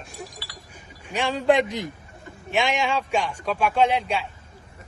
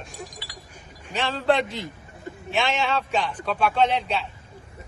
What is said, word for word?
Me and my buddy. Yeah, I have cars. Copper colored guy.